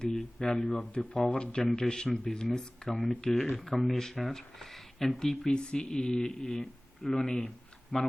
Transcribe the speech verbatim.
the value of the power generation business communica commissioner N T P C లోని మనం